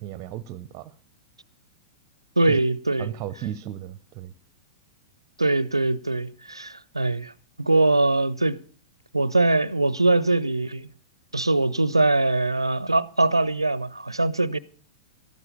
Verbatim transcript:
你也瞄准吧，对对，很考技术的，对，对对对，哎，不过这我在我住在这里，不是我住在呃澳澳大利亚嘛，好像这边